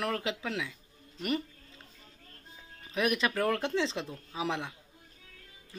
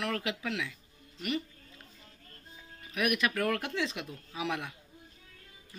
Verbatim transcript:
ओळखत पण नाही. छपरे ओळखत नाहीस का तू आम्हाला?